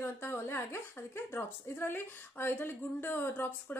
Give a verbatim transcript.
ಅಂತ ಹೊಲೆ ಹಾಗೆ ಅದಕ್ಕೆ ಡ್ರಾಪ್ಸ್ ಇದರಲ್ಲಿ ಇದರಲ್ಲಿ ಗುಂಡು ಡ್ರಾಪ್ಸ್ ಕೂಡ